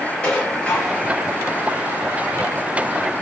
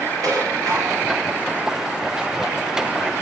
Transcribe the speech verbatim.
(no speech)